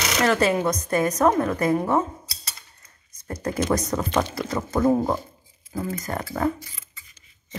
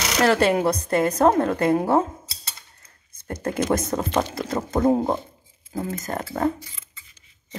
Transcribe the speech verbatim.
me lo tengo steso, me lo tengo. Aspetta che questo l'ho fatto troppo lungo, non mi serve.